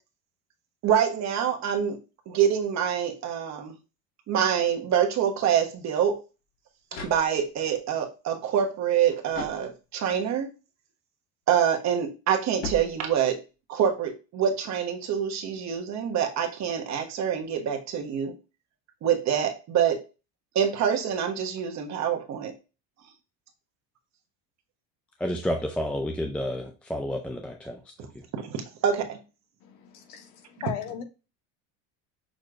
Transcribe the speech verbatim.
right now I'm getting my um, my virtual class built by a, a, a corporate uh, trainer. Uh, and I can't tell you what corporate, what training tools she's using, but I can ask her and get back to you with that. But in person, I'm just using PowerPoint. I just dropped a follow. We could uh, follow up in the back channels. Thank you. Okay. All right.